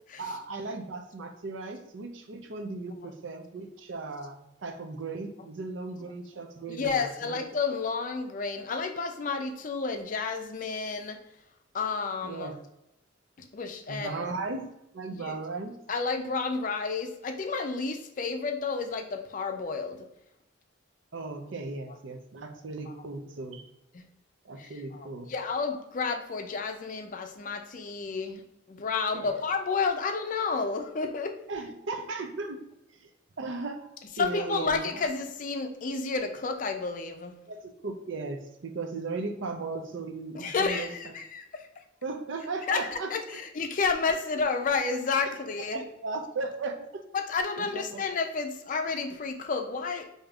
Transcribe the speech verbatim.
Uh, I like basmati rice. Which which one do you prefer? Which uh, type of grain? Is it long grain, short grain, or Yes, I like basmati? the long grain. I like basmati too, and jasmine. Um, Yeah. which Brown and rice? Like you, brown rice? I like brown rice. I think my least favorite though is like the parboiled. Oh, okay. Yes, yes. That's really cool too. That's really cool. Yeah, I'll grab for jasmine, basmati, brown, but parboiled, I don't know. Some Yeah, people like it yeah. because it seems easier to cook, I believe. Easier to cook, yes, because it's already parboiled, so you, you spend less time. You can't mess it up, right? Exactly. But I don't You get understand if it's already pre-cooked. Why?